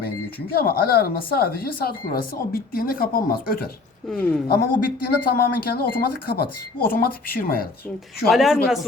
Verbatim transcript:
diyor çünkü ama alarmda sadece saat kurarsın. O bittiğinde kapanmaz. Öter. Hmm. Ama bu bittiğinde tamamen kendini otomatik kapatır. Bu otomatik pişirme ayarıdır. Hmm. Alarm nasıl